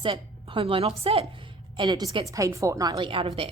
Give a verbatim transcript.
set home loan offset, and it just gets paid fortnightly out of there.